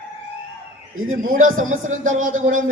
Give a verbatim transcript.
ఇది మూడో సంవత్సరం తర్వాత కూడా